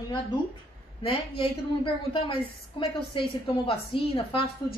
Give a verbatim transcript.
adulto, né? E aí todo mundo pergunta, ah, mas como é que eu sei se ele tomou vacina? Faço tudo